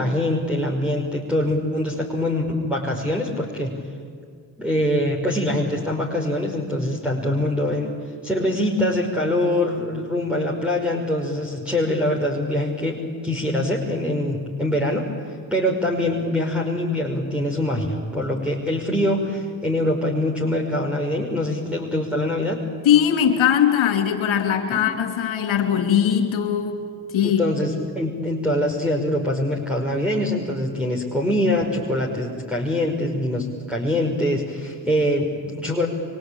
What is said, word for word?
la gente, el ambiente, todo el mundo está como en vacaciones porque, eh, pues sí, la gente está en vacaciones, entonces está todo el mundo en cervecitas, el calor, rumba en la playa, entonces es chévere, la verdad es un viaje que quisiera hacer en, en, en verano, pero también viajar en invierno tiene su magia, por lo que el frío, en Europa hay mucho mercado navideño, no sé si te, te gusta la Navidad. Sí, me encanta. Y decorar la casa, el arbolito. Sí. Entonces, en, en todas las ciudades de Europa hacen mercados navideños, entonces tienes comida, chocolates calientes, vinos calientes, eh, chocolate